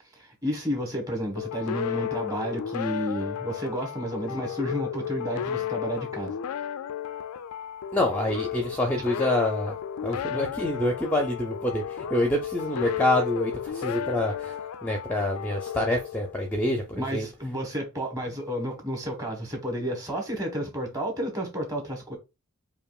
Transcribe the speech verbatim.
E se você, por exemplo, você está ali num trabalho que você gosta mais ou menos, mas surge uma oportunidade de você trabalhar de casa? Não, aí ele só reduz a... Não é que, não é que valida o meu poder. Eu ainda preciso ir no mercado, eu ainda preciso ir para... Né, para minhas tarefas, né, para a igreja, por mas exemplo. Você po... Mas no, no seu caso, você poderia só se teletransportar ou teletransportar outras coisas?